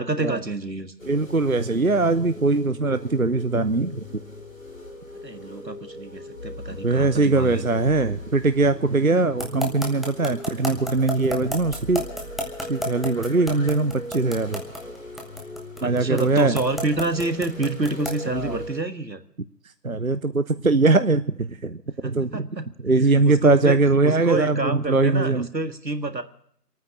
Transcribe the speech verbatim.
हरकतें का चेंज हुई है उसमें। बिल्कुल वैसे ही है आज भी, कोई उसमें रत्ती भर भी सुधार नहीं। इन लोगों का कुछ नहीं कह सकते, पता नहीं वैसे ही का वैसा है। पिट गया कुट गया, वो कंपनी ने पता है पिटने कुटने की एवज में उसकी सैलरी बढ़ गई कम से कम पच्चीस हजार रुपये। मजा के रोया है। और पीटना चाहिए फिर, पीट पीट के उसकी सैलरी बढ़ती जाएगी क्या? अरे तो वो तो तैयार है, तो एजीएम के पास जाके रोया है। काम करना, उसको एक स्कीम बता